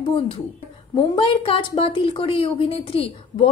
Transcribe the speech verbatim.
বন্ধু মুম্বাইয়ের কাজ বাতিল করে এই অভিনেত্রী